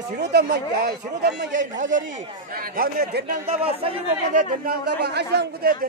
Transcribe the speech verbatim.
Sirutama Sirutama Hazari, Dana Denandava, Sayu, Denandava, Asham,